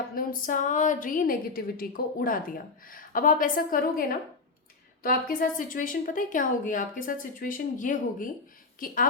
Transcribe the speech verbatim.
आपने उन सारी नेगेटिविटी को उड़ा दिया। अब आप ऐसा करोगे ना तो आपके साथ सिचुएशन पता है क्या होगी? आपके साथ सिचुएशन ये होगी कि आप